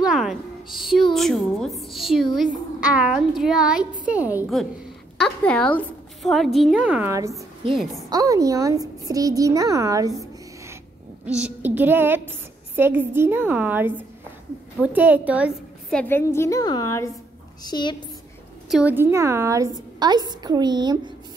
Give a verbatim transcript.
One. Shoes. Choose. Shoes and right say. Good. Apples four dinars. Yes. Onions three dinars. Grapes six dinars. Potatoes seven dinars. Chips two dinars. Ice cream